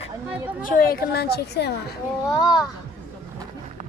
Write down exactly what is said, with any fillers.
Şu yakından çeksene bak. Oha.